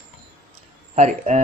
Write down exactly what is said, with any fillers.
hari